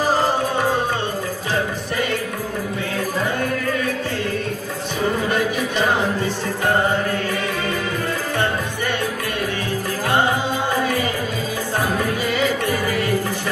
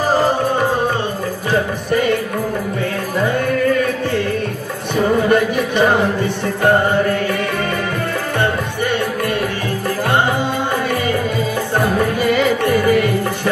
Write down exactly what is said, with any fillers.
जब से घूमे धरती सूरज चांद सितारे, तब से मेरी निगाहें समझे तेरे